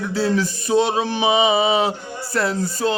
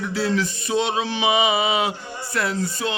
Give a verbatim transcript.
Derdimi sorma, sen sor.